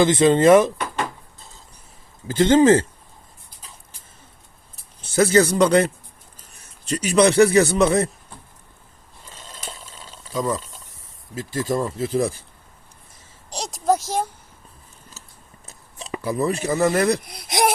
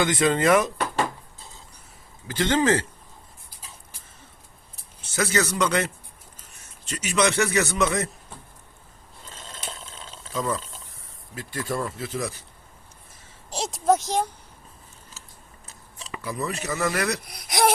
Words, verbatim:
Hadi senin ya. Bitirdin mi? Ses gelsin bakayım. İç bakayım, ses gelsin bakayım. Tamam. Bitti, tamam. Götür hadi. İç bakayım. Kalmamış ki. Anneanneye ver.